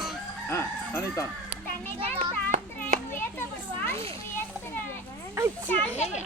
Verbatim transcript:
தன்னைத்தான் தன்னைத்தான் சார்ந்தவன் உயர்த்தப்படுவான், உயர்த்தப்படுவான்